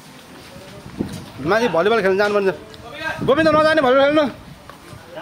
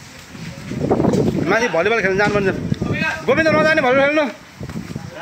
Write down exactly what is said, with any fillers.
माथि भलिबल खेल्न जानु पर्छ। गोविन्द नजाने भलिबल खेल्नु।